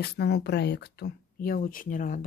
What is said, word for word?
проекту. Я очень рада.